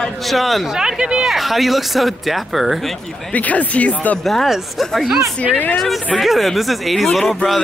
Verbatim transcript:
Sean. Sean, come here. How do you look so dapper? Thank you, thank you. Because he's the best. Are you serious? Look at him. This is eighties little brother.